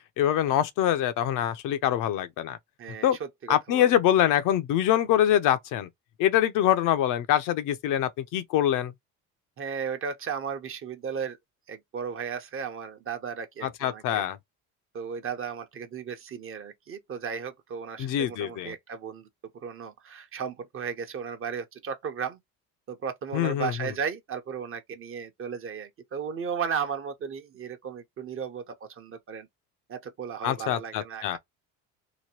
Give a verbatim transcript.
এভাবে নষ্ট হয়ে যায় তখন আসলেই কারো ভাল লাগবে না। হ্যাঁ, তো সত্যি কথা আপনি এই যে বললেন। বললেন এখন দুই জন করে যে যাচ্ছেন, এটার একটু ঘটনা বলেন। কার সাথে গেছিলেন? আপনি কি করলেন? হ্যাঁ, ওইটা হচ্ছে আমার বিশ্ববিদ্যালয়ের এক বড় ভাই আছে। আমার দাদা ডাকি আরকি আচ্ছা, আচ্ছা। উনাকে। তো ওই দাদা আমার থেকে দুই ব্যাচ সিনিয়র আরকি। তো যাই হোক তো উনার জি, সাথে জি, জি। মোটামুটি একটা বন্ধুত্বপূর্ণ সম্পর্ক হয়ে গেছে। উনার বাড়ি হচ্ছে চট্টগ্রাম। তো প্রথম এ হুম, উনার হুম, বাসায় হুম। যাই, তারপরে উনাকে নিয়ে চলে যাই আরকি। তো উনিও মানে আমার মতনই এরকম একটু নীরবতা পছন্দ করেন। এত কোলাহল আচ্ছা, ভালো আচ্ছা, লাগে না। আচ্ছা।